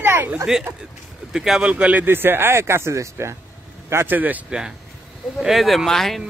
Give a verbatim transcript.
তুই কেবল কলে দিছে, এই কাছে যাস কাছে যাস এই যে মাহিন